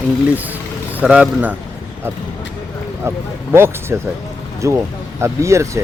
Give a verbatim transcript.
English શરાબના આ box છે સાહેબ, જુઓ આ બિયર છે.